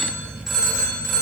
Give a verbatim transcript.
(no speech)